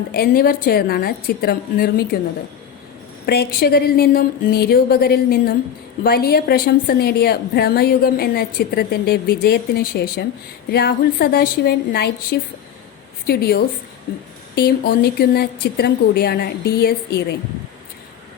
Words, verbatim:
എന്നിവർ ചേർന്നാണ് ചിത്രം നിർമ്മിക്കുന്നത്. പ്രേക്ഷകരിൽ നിന്നും നിരൂപകരിൽ നിന്നും വലിയ പ്രശംസ നേടിയ ഭ്രമയുഗം എന്ന ചിത്രത്തിൻ്റെ വിജയത്തിനു ശേഷം Rahul Sadasivan night shift studios team ഒന്നിക്കുന്ന ചിത്രം കൂടിയാണ് ഡി എസ് ഇറേ.